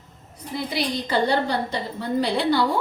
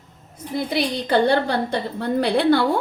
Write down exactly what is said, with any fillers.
ಸ್ನೇಹಿತರೆ ಈ ಕಲರ್ ಬಂದ ಬಂದಮೇಲೆ ನಾವು